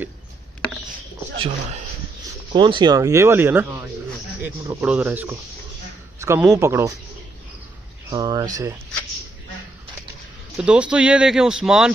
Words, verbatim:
चलो कौन सी आंख, ये वाली है ना? हाँ, ये एक मिनट पकड़ो जरा इसको, इसका मुंह पकड़ो, हाँ ऐसे। तो दोस्तों ये देखें उस्मान